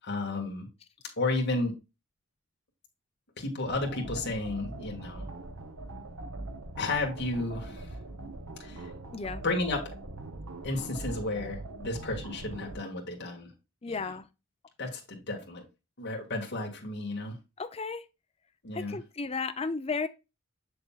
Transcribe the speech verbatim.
um, or even people, other people saying, you know, have you Yeah. bringing up instances where this person shouldn't have done what they done, you know, Yeah. that's the definite red red flag for me, you know? Okay. I Yeah. can see that. I'm very